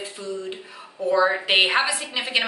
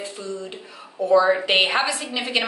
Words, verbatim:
food, or they have a significant